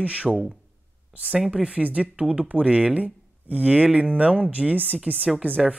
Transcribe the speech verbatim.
deixou. Sempre fiz de tudo por ele e ele não disse que se eu quiser